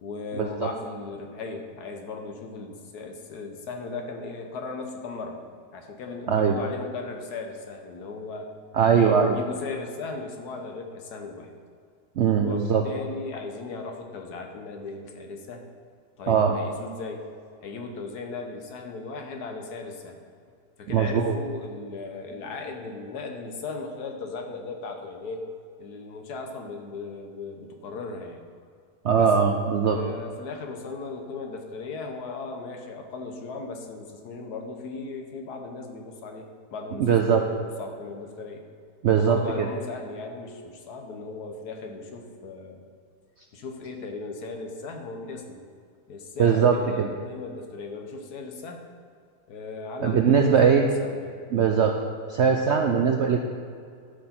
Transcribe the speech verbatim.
ومضاعف بالظبط. الربحيه، عايز برضه يشوف الس- الس- السهم ده كان ايه، كرر نفسه كم مره. عشان كده بيقولوا عليه ايوه مكرر سعر السهم، اللي هو ايوه بيجيبوا ايوه. سعر السهم يقسموه على ربح السهم الواحد، امم بالظبط. وبالتالي عايزين يعرفوا التوزيعات النقديه لسعر السهم. طيب اه هيقيسوه ازاي؟ هيجيبوا التوزيع النقدي للسهم الواحد على سعر السهم، فكده مظبوط. عرفوا ال- العائد النقدي للسهم من خلال التوزيعات النقديه بتاعته، يعني ايه اللي المنشاه اصلا ب- ب- بتقررها يعني. اه بس اه بالظبط. آه، في الاخر وصلنا للقيمه الدفتريه، هو اه ماشي اقل شيوعا، بس المستثمرين برضو في في بعض الناس بيبص عليه، بعض المستثمرين بالظبط بيبص على القيمه الدفتريه. وبرضه بالظبط قانون كده. سهل يعني، مش مش صعب، ان هو في الاخر بيشوف آه، بيشوف ايه تقريبا سعر السهم ونقسم السعر بالظبط الى كده. القيمه الدفتريه، يبقى بيشوف سعر السهم آه، على ال- بالنسبة سعر إيه؟ السهم يعني. بالظبط، سعر السهم بالنسبة